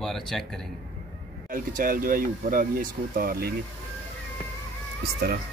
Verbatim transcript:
दोबारा चेक करेंगे। चाल की चाल जो है ये ऊपर आ गई है, इसको उतार लेंगे इस तरह।